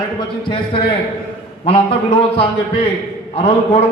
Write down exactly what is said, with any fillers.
బయటకు వచ్చి చేస్తేనే మనంతా విలువ వచ్చా అని చెప్పి ఆ రోజు కూడా